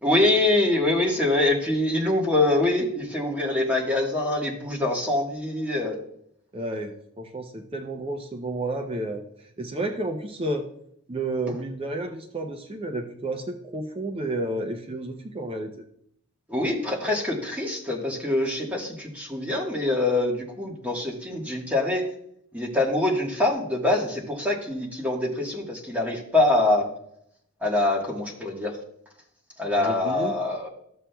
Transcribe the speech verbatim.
Oui, oui, oui, c'est vrai. Et puis il ouvre, euh, oui, il fait ouvrir les magasins, les bouches d'incendie. euh. Ouais, franchement, c'est tellement drôle ce moment-là. Mais, euh, et c'est vrai qu'en plus, euh, le, mine de rien, l'histoire de ce film, elle est plutôt assez profonde et, euh, et philosophique en réalité. Oui, pre- presque triste, parce que je sais pas si tu te souviens, mais euh, du coup, dans ce film, Jim Carrey, il est amoureux d'une femme de base, et c'est pour ça qu'il qu'il est en dépression, parce qu'il n'arrive pas à, à la, comment je pourrais dire, à À l'oublier? la,